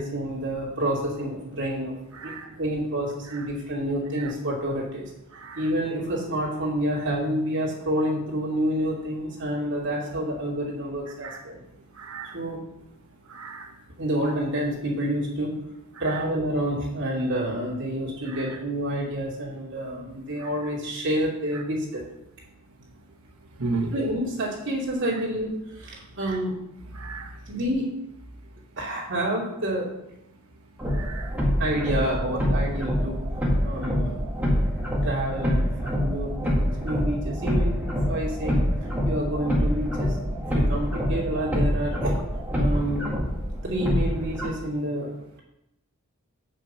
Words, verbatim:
in the processing brain, brain processing different new things, whatever it is. Even if a smartphone we are having, we are scrolling through new new things, and that's how the algorithm works as well. So in the olden times, people used to travel around, and uh, they used to get new ideas, and uh, they always share their wisdom. Hmm. In such cases, I believe um, we have the idea or idea to um, travel and find new things, new beaches. Even if I say you are going to beaches, if you come to Kerala, there are um, three main beaches in the